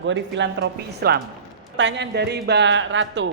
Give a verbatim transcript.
kategori filantropi Islam. Pertanyaan dari Mbak Ratu.